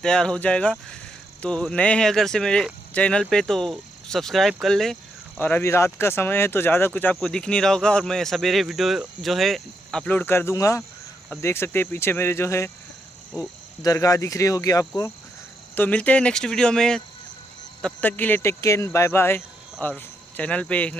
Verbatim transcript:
तैयार हो जाएगा। तो नए हैं अगर से मेरे चैनल पे तो सब्सक्राइब कर ले। और अभी रात का समय है तो ज़्यादा कुछ आपको दिख नहीं रहा होगा और मैं सवेरे वीडियो जो है अपलोड कर दूंगा। अब देख सकते हैं पीछे मेरे जो है वो दरगाह दिख रही होगी आपको। तो मिलते हैं नेक्स्ट वीडियो में, तब तक के लिए टेक केयर, बाय बाय। और चैनल पे